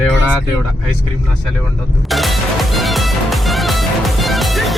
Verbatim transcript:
దేవుడా దేవుడా ice cream నచ్చలే ఉండొద్దు.